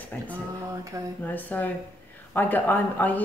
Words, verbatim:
expensive. Oh, okay. You know, so I go. I'm. I